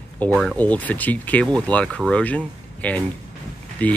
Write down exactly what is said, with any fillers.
or an old fatigue cable with a lot of corrosion, and